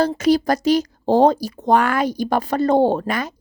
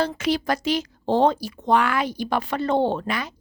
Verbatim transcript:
บิ่งคลิปว่าติ โอ้ อีควาย อีบัฟฟาโลนะ